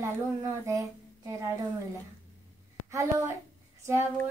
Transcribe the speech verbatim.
el alumno de Gerardo Müller. Hallo, Servus.